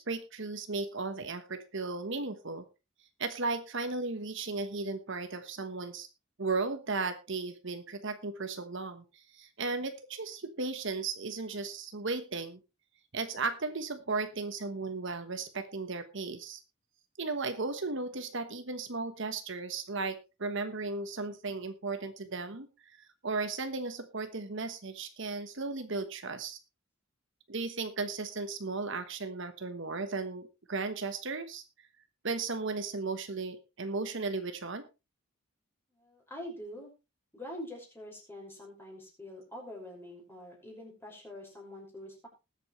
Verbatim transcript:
breakthroughs make all the effort feel meaningful. It's like finally reaching a hidden part of someone's world that they've been protecting for so long. And it teaches you patience isn't just waiting, it's actively supporting someone while respecting their pace. You know, I've also noticed that even small gestures like remembering something important to them or sending a supportive message can slowly build trust. Do you think consistent small action matter more than grand gestures when someone is emotionally emotionally withdrawn? Well, I do. Grand gestures can sometimes feel overwhelming or even pressure someone to respond.